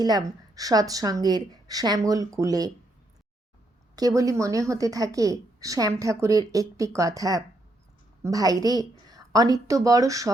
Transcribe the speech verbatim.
ছিলাম সৎসঙ্গের শ্যামল কুলে। কেবলই মনে হতে থাকে শ্যাম ঠাকুরের একটি কথা, ভাইরে অনিত্য বড়